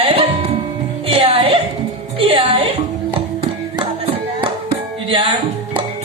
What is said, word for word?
Yay! Yay! Yay!